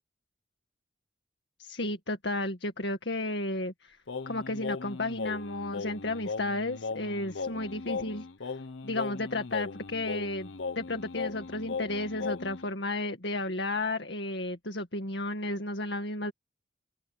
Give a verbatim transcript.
Sí, total. Yo creo que como que Bom, si no bom, bom, compaginamos entre bom, bom, amistades bom, es muy bom, difícil, bom, digamos, de bom, tratar bom, porque bom, de pronto bom, tienes otros bom, bom, intereses, otra bom. forma de, de hablar, eh, tus opiniones no son las mismas